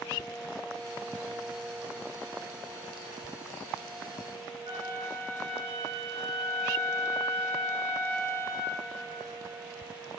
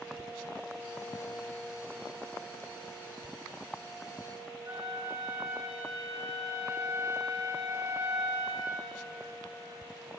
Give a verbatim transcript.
(no speech)